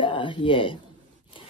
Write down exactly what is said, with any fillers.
Uh, yeah.